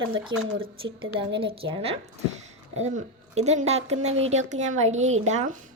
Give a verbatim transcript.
എന്തൊക്കെയോ മുറിച്ചിട്ടത് അങ്ങനെയൊക്കെയാണ്. ഇതുണ്ടാക്കുന്ന വീഡിയോ ഒക്കെ ഞാൻ വഴിയെ ഇടാം.